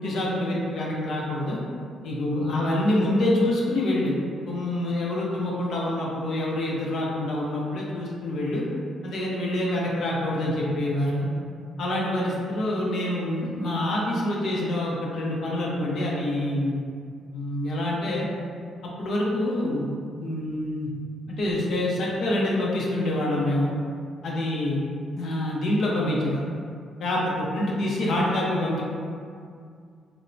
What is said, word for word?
సాకులు వెతికి వెనక్కి రాకూడదు. నీకు అవన్నీ ముందే చూసుకొని వెళ్ళు. తుమ్ము ఎవరు తుమ్మకుండా ఉన్నప్పుడు, ఎవరు ఎదురు రాకుండా ఉన్నప్పుడే చూసుకొని వెళ్ళు. అంతేగాని వెళ్ళి వెనక్కి రాకూడదని చెప్పేవారు. అలాంటి పరిస్థితిలో నేను మా ఆఫీస్‌లో చేసిన ఒకటి, రెండు పనులనుకోండి అవి హ్మ్. ఎలా అంటే అప్పటి వరకు హ్మ్. అంటే సె సర్టిఫికేట్ అనేది పంపిస్తుండేవాళ్ళం మేము. అది ఆహ్, దీంట్లో పంపించేవారు. పేపర్ ప్రింట్ తీసి హార్డ్ కాపీ పంపి